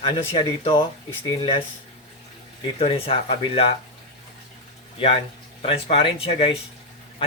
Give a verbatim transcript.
Ano siya dito? Stainless. Dito rin sa kabila. Yan. Transparent siya guys.